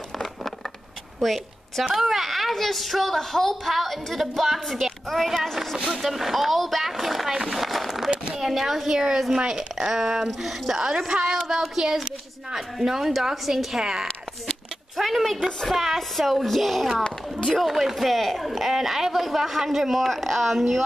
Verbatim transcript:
Wait. So Alright, I just throw the whole pot into the box again. Alright guys, I just put them all back in my big thing, and now here is my um the other pile of Elkias, which is not known dogs and cats. I'm trying to make this fast, so yeah, deal with it. And I have like about one hundred more um new